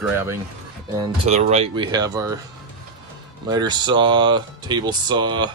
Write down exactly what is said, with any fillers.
grabbing. And to the right we have our miter saw, table saw,